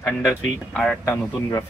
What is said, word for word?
Thunder three আর একটা নতুন graphics.